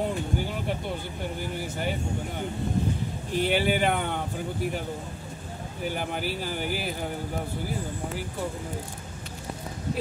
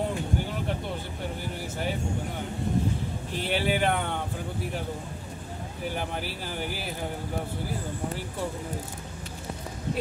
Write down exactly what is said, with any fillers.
Digo los catorce, pero vino en esa época, ¿no? Y él era francotirador de la Marina de Guerra de los Estados Unidos, Marine Corps, como dice.